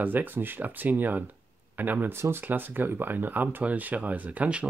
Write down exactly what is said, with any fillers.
sechs und die steht ab zehn Jahren. Ein Animationsklassiker über eine abenteuerliche Reise. Kann ich nur